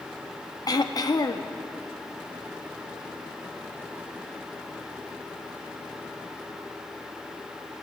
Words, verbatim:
(no speech)